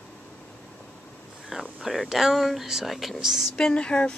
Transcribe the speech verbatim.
I'll put her down so I can spin her